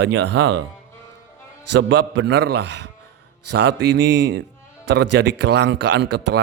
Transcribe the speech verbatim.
banyak hal. Sebab benarlah saat ini terjadi kelangkaan keterangan